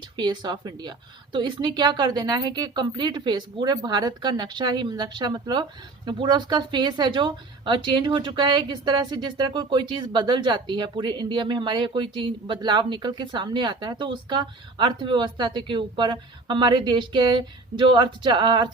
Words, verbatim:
Face of India. तो इसने क्या कर देना है कि कंप्लीट फेस, पूरे भारत का नक्शा ही, नक्शा मतलब पूरा उसका फेस है जो चेंज हो चुका है। किस तरह से, जिस तरह कोई कोई चीज बदल जाती है पूरे इंडिया में, हमारे कोई चीज बदलाव निकल के सामने आता है, तो उसका अर्थव्यवस्था के ऊपर, हमारे देश के जो अर्थ